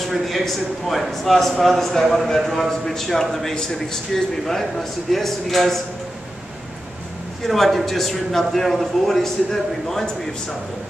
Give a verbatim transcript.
We're at the exit point. It's last Father's Day, one of our drivers was a bit sharper than me. He said, "Excuse me, mate." And I said, "Yes." And he goes, "You know what you've just written up there on the board?" He said, "That reminds me of something."